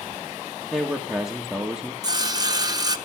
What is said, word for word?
They were present, those.